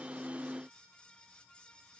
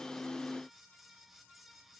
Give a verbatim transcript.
(no speech)